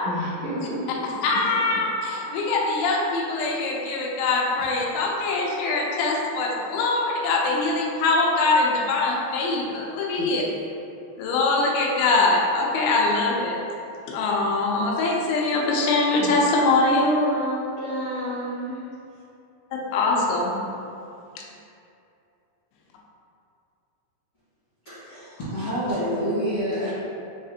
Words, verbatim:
We got the young people in here giving God praise. Okay, and share a testimony. Glory to God, the healing power of God and divine favor. Look at here. Lord, look at God. Okay, I love it. Oh, thanks, Cynthia, for sharing your testimony. That's awesome. Hallelujah.